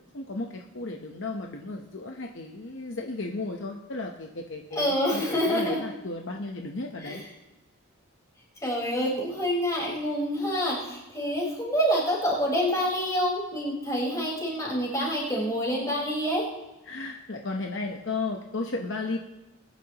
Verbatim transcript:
Không có một cái khu để đứng đâu mà đứng ở giữa hai cái dãy ghế ngồi thôi. Tức là cái cái cái cái Ờ. cái đấy là thừa bao nhiêu thì đứng hết vào đấy. Trời ơi, cũng hơi ngại ngùng ha. Thế không biết là các cậu có đem vali không? Mình thấy hay trên mạng người ta hay kiểu ngồi lên vali ấy. Lại còn thế này nữa cơ, cái câu chuyện vali